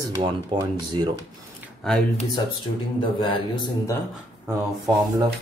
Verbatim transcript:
is one point zero. I will be substituting the values in the uh, formula